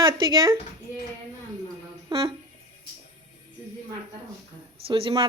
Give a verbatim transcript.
ಅತ್ತಿಗೆ ಹಾಂ ಸೂಜಿ ಮಾಡ್ತಾರೆ